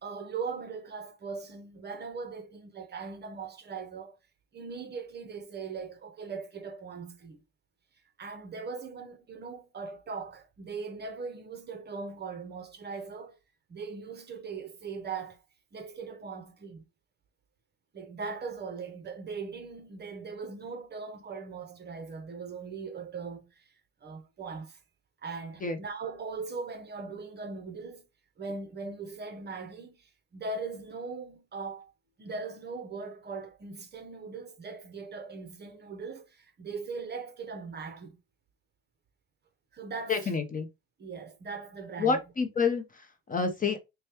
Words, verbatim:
a lower middle class person, whenever they think like I need a moisturizer, immediately they say like, okay, let's get a Pond's cream. And there was even, you know, a talk. They never used a term called moisturizer. They used to ta- say that let's get a Pond's cream. Like that is all. Like th- they didn't. There, there was no term called moisturizer. There was only a term uh, Pond's. And Yes. now also when you're doing a noodles, when when you said Maggie, there is no uh, there is no word called instant noodles. Let's get a instant noodles. They say let's get a Maggie. So that's, Definitely. yes, that's the brand. What people uh, say